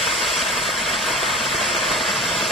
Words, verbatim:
(no speech)